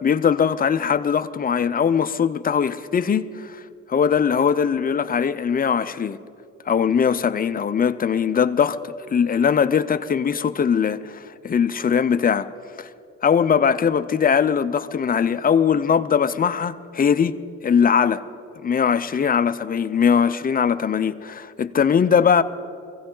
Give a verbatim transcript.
بيفضل ضغط عليه لحد ضغط معين، اول ما الصوت بتاعه يختفي هو ده اللي هو ده اللي بيقولك عليه المية وعشرين او المية وسبعين او المية وتمانين. ده الضغط اللي انا قدرت اكتم بيه صوت الشريان بتاعك. اول ما بعد كده ببتدي اقلل الضغط من عليه، اول نبضة بسمعها هي دي اللي على مية وعشرين على سبعين، مية وعشرين على تمانين. التمانين ده بقى